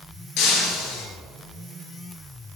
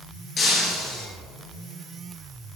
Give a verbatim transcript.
(no speech)